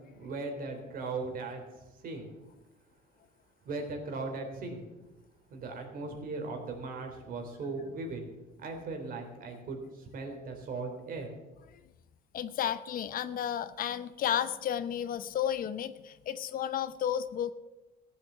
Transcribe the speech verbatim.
where the crowd had sing, where the crowd had sing. The atmosphere of the march was so vivid. I felt like I could smell the salt air. Exactly, and the and Kya's journey was so unique. It's one of those books